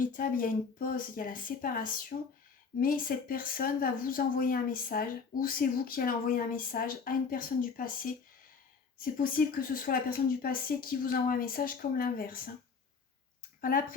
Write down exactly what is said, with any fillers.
Il y a une pause, il y a la séparation, mais cette personne va vous envoyer un message, ou c'est vous qui allez envoyer un message à une personne du passé. C'est possible que ce soit la personne du passé qui vous envoie un message comme l'inverse. Voilà,